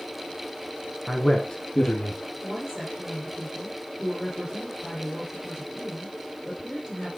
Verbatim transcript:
I wept bitterly. One section of the people, who were represented by the Lord of the King, appeared to have